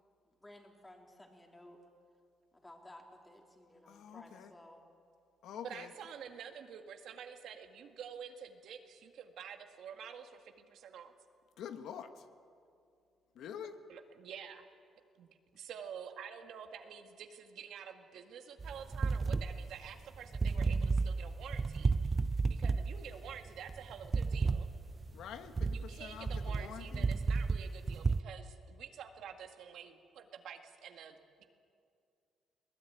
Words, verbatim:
random friend sent me a note about that, but they had seen it on oh, Prime okay. as well. Okay. But I saw in another group where somebody said if you go into Dick's, you can buy the floor models for fifty percent off. Good Lord. Really? Yeah. So I don't know if that means Dick's is getting out of business with Peloton or what that means. I asked the person if they were able to still get a warranty, because if you can get a warranty, that's a hell of a good deal. Right? If you can't get the warranty, warranty, then it's not really a good deal, because we talked about this when we put the bikes in the